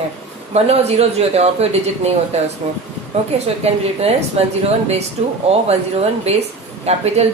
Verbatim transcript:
One और zero जो होते हैं और कोई डिजिट नहीं होता है उसमें. Okay, so it can be written as one zero one base to और one zero one base capital